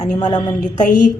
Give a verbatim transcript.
आणि मला म्हणली ताई